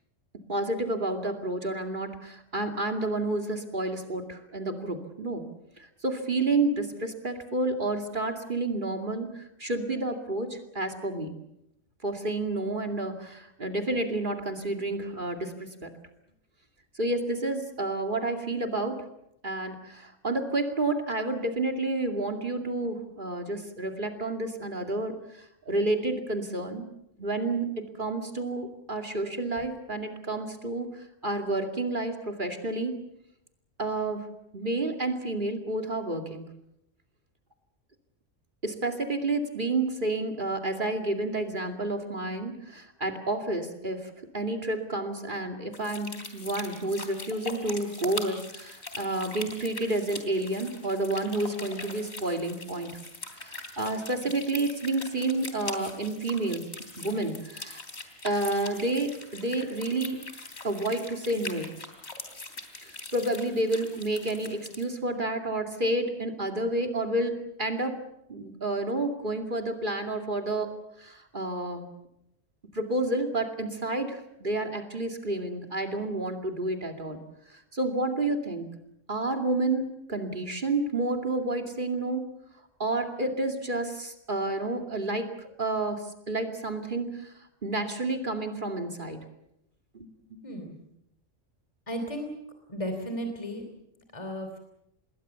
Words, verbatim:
positive about the approach, or i'm not i'm i'm the one who's the spoil sport in the group. No. So feeling disrespectful or starts feeling normal should be the approach as per me, for saying no, and uh, uh, definitely not considering uh, disrespect. So yes, this is uh, what I feel about. And on the quick note, I would definitely want you to uh, just reflect on this another related concern when it comes to our social life, when it comes to our working life professionally. Uh, Male and female both are working. Specifically, it's being saying, uh, as I given the example of mine at office, if any trip comes and if I'm one who is refusing to go with, uh, being treated as an alien or the one who is going to be spoiling point. Uh, specifically, it's being seen uh, in females, women. Uh, they they really avoid to say no. Probably they will make any excuse for that, or say it in other way, or will end up uh, you know going for the plan or for the uh, proposal, but inside they are actually screaming, I don't want to do it at all. So what do you think? Are women conditioned more to avoid saying no, or it is just uh, you know like uh, like something naturally coming from inside? Hmm. I think definitely. Uh,